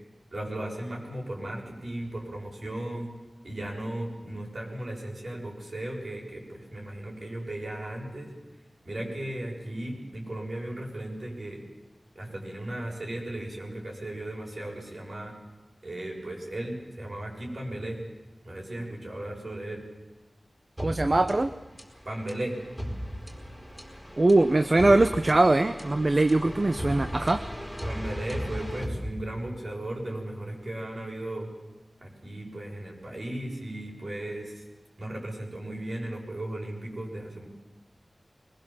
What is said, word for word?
lo, lo hacen más como por marketing, por promoción, y ya no, no está como la esencia del boxeo que, que pues me imagino que ellos veían antes. Mira que aquí en Colombia había un referente que hasta tiene una serie de televisión que acá se vio demasiado, que se llama, eh, pues él, se llamaba Kid Pambelé. No sé si has escuchado hablar sobre él. ¿Cómo se llamaba, perdón? Pambelé. Uh, me suena haberlo escuchado, eh. Pambelé, yo creo que me suena. Ajá. Pambelé fue pues un gran boxeador, de los mejores que han habido aquí pues en el país, y pues nos representó muy bien en los Juegos Olímpicos de hace